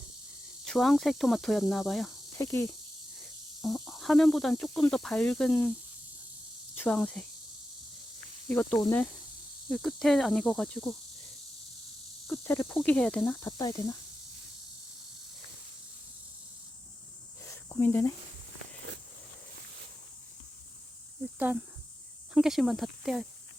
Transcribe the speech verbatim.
주황색 토마토였나봐요. 색이 어, 화면보다는 조금 더 밝은 주황색. 이것도 오늘 끝에 안 익어가지고 끝에를 포기해야 되나? 다 따야 되나? 고민되네. 일단 한 개씩만 다 떼야,